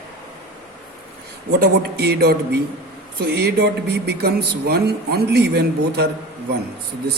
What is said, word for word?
What about A dot B? So A dot B becomes one only when both are one. So this